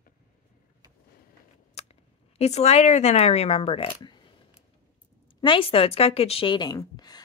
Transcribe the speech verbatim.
It's lighter than I remembered it. Nice though, it's got good shading.